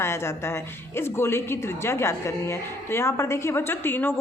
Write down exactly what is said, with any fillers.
बनाया जाता है। इस गोले की त्रिज्या ज्ञात करनी है। तो यहाँ पर देखिए बच्चों तीनों